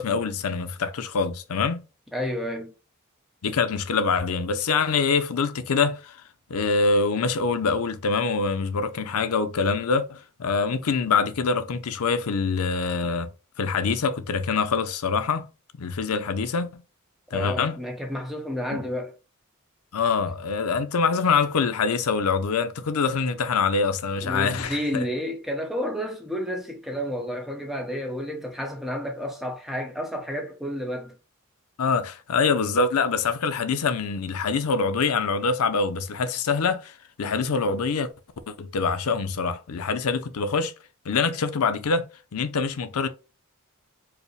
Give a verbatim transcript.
من اول السنه ما فتحتوش خالص. تمام. ايوه ايوه. دي كانت مشكله بعدين، بس يعني ايه فضلت كده. آه، وماشي اول باول تمام، ومش براكم حاجه والكلام ده. آه، ممكن بعد كده راكمت شويه في ال- في الحديثه، كنت راكنها خالص الصراحه، الفيزياء الحديثه. اه، تمام. ما كانت محذوفه من عندي بقى. اه. آه، انت محذوف من عند كل الحديثه والعضويه، انت كنت داخلين تمتحن عليه اصلا مش عارف. والدي ان ايه كان اخويا نفس بيقول نفس الكلام، والله اخويا جه بعد ايه بيقول لي انت اتحسب من عندك اصعب حاجه، اصعب حاجات في كل ماده. اه ايوه بالظبط. لا بس على فكره الحديثه من الحديثه والعضويه، يعني العضويه صعبه قوي بس الحديثه سهله. الحديثه والعضويه كنت بعشقهم الصراحه. الحديثه دي كنت بخش. اللي انا اكتشفته بعد كده ان انت مش مضطر